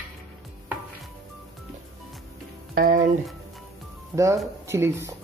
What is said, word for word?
and the chilies.